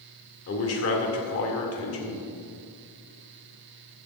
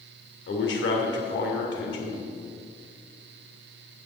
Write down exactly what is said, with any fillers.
I wish rather to call your attention